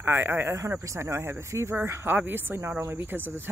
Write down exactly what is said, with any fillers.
I, I one hundred percent know I have a fever, obviously not only because of the